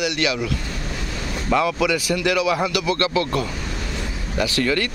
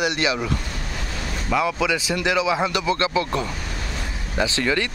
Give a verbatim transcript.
del diablo. Vamos por el sendero bajando poco a poco. La señorita